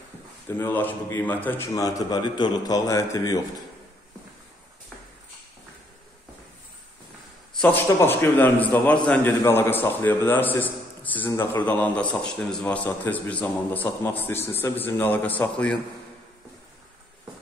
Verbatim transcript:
Demək olar ki, bu qiymətə iki mərtəbəli dörd otaqlı həyət evi yoxdur. Satışda başqa evlərimiz də var. Zəng edib əlaqə saxlaya bilərsiniz. Sizin də Xırdalanda satışlarınız varsa, tez bir zamanda satmaq istəyirsinizsə bizimlə əlaqə saxlayın.